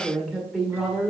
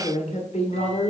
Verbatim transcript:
Had been rather